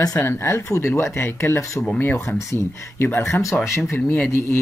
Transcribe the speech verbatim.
مثلا ألف ودلوقتي هيكلف سبعمية وخمسين، يبقى ال خمسة وعشرين في المية دي ايه؟